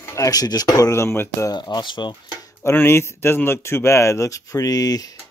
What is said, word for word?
I actually just coated them with uh, Osfil. Underneath, it doesn't look too bad. It looks pretty